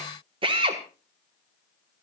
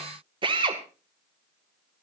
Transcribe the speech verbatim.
(no speech)